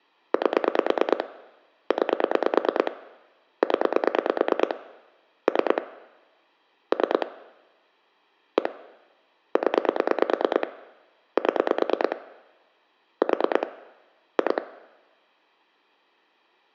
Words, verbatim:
(no speech)